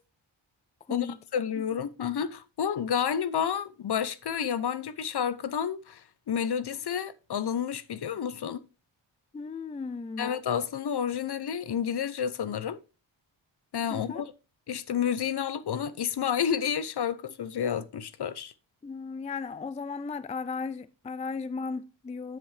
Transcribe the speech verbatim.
Onu hatırlıyorum. Hı hı. O galiba başka yabancı bir şarkıdan melodisi alınmış, biliyor musun? Hmm. Evet, aslında orijinali İngilizce sanırım. Yani Hı hı. onu işte müziğini alıp onu İsmail diye şarkı sözü yazmışlar. Hmm, yani o zamanlar araj, aranjman diyor.